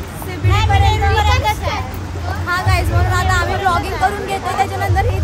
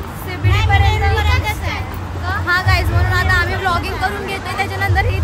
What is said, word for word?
हा गाईज, म्हणून आता आम्ही ब्लॉगिंग करून घेतोय, त्याच्यानंतर ही